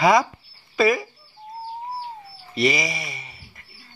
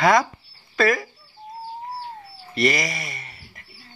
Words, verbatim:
happy. Yeah.